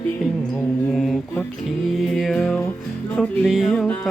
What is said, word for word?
วิ่งงงคดเคี้ยวรถเลี้ยว